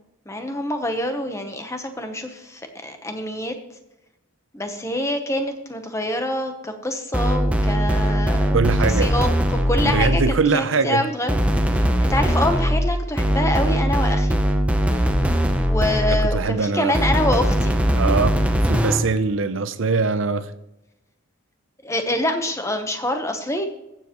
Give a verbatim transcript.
مع ان هم غيروا، يعني احنا اصلا كنا بنشوف آه، انميات، بس هي كانت متغيرة كقصة كل وك... حاجة. كسياق وكل حاجة، بجد كانت كل في حاجات كتير أوي حاجة. متغيرة. انت عارف اه من الحاجات اللي انا كنت بحبها قوي انا واخي و... أنا كنت وكان بحب في كمان أنا. انا واختي. آه في المسائل الأصلية أنا واخد. آه، آه، لا مش آه، مش حوار الاصلي.